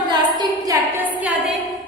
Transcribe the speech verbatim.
Basket chapters क्या थे?